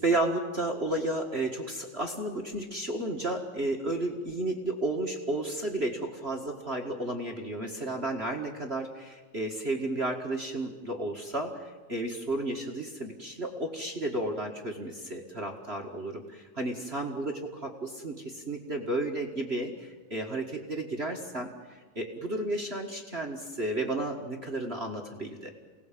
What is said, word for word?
Veyahut da olaya, eee, çok s aslında bu üçüncü kişi olunca, eee, öyle iyi niyetli olmuş olsa bile çok fazla faydalı olamayabiliyor. Mesela ben her ne kadar, eee, sevdiğim bir arkadaşım da olsa, eee, bir sorun yaşadıysa bir kişiyle, o kişiyle doğrudan çözmesi taraftarı olurum. Hani, "Sen burada çok haklısın, kesinlikle böyle." gibi, eee, hareketlere girersem, eee, bu durumu yaşayan kişi kendisi ve bana ne kadarını anlatabildi?